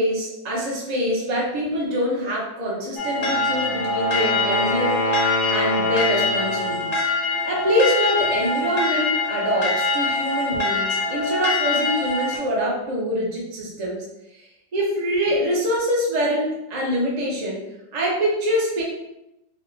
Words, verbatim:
space as a space where people don't have consistently choose between their health and their responsibilities. A place where the environment adapts to human needs instead of forcing humans to adapt to rigid systems. If re- resources weren't a limitation, I picture space